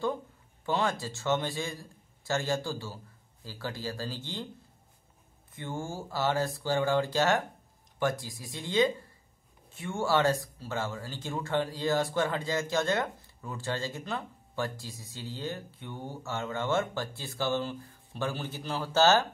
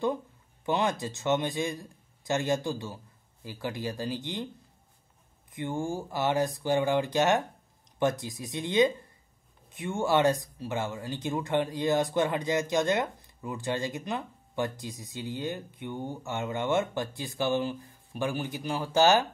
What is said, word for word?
तो पाँच, छः में से चार गया तो दो, एक कट गया, यानी कि क्यू आर स्क्वायर बराबर क्या है पच्चीस। इसीलिए क्यू आर बराबर यानी कि रूट ये स्क्वायर हट जाएगा, क्या हो जाएगा रूट चार जाएगा कितना पच्चीस। इसीलिए क्यू आर बराबर पच्चीस का वर्गमूल कितना होता है